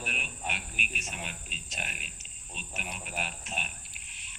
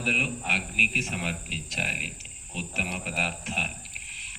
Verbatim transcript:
అగ్నికి సమర్పించాలి ఉత్తమ పదార్థాలు.